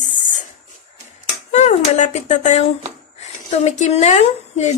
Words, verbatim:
Oh, malapit na tayong tumikim ng